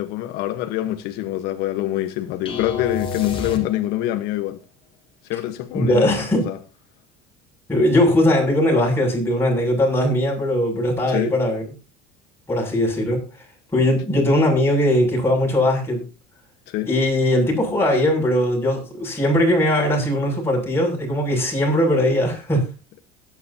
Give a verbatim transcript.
Ahora me río muchísimo, o sea, fue algo muy simpático. Creo que, que nunca le conté a ninguno de mis amigos igual. Siempre, siempre me olvido, Ya. o sea, Yo justamente con el básquet así tengo una anécdota, no es mía, pero, pero estaba ahí sí, para ver, por así decirlo. Porque yo, yo tengo un amigo que, que juega mucho básquet sí. y el tipo juega bien, pero yo siempre que me iba a ver así uno de sus partidos, es como que siempre perdía.